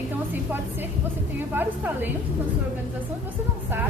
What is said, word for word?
Então, assim, pode ser que você tenha vários talentos na sua organização e você não sabe.